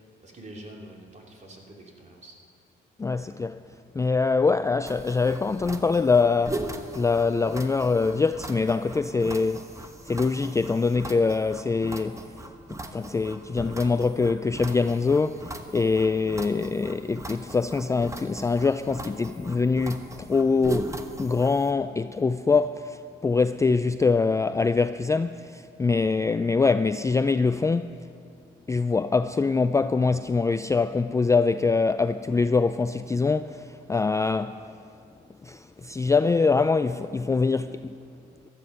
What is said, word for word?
parce qu'il est jeune, le temps qu'il fasse un peu d'expérience. Ouais, c'est clair. Mais euh, ouais, ah, j'a- j'avais pas entendu parler de la, de la, de la rumeur euh, Wirtz, mais d'un côté, c'est c'est logique, étant donné que euh, c'est enfin, c'est- qu'il vient du même endroit que, que Xabi Alonso. Et, et, et de toute façon, c'est un, c'est un joueur, je pense, qui était devenu trop grand et trop fort pour rester juste euh, à Leverkusen. Mais, mais ouais, mais si jamais ils le font, je vois absolument pas comment est-ce qu'ils vont réussir à composer avec, euh, avec tous les joueurs offensifs qu'ils ont. Euh, Si jamais vraiment ils, f- ils font venir